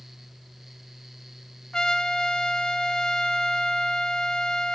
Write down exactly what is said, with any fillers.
(no speech)